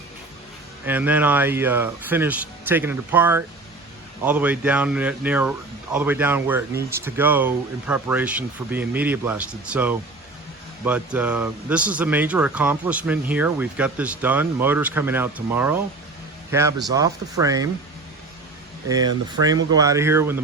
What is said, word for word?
And then I uh, finished taking it apart all the way down near, all the way down where it needs to go in preparation for being media blasted. So, but uh, this is a major accomplishment here. We've got this done. Motor's coming out tomorrow. Cab is off the frame, and the frame will go out of here when the